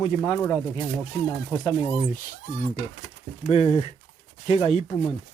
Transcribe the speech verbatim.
오지 마누라도 그냥 욕심나면 보쌈에 올인데 뭐 걔가 이쁘면